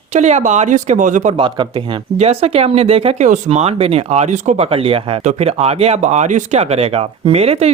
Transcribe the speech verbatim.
चलिए अब आर्यस के मौजू पर बात करते हैं। जैसा कि हमने देखा कि उस्मान बे ने आर्यस को पकड़ लिया है, तो फिर आगे अब आर्यस क्या करेगा। मेरे तो